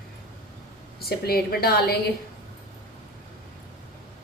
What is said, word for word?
इसे प्लेट में डाल लेंगे।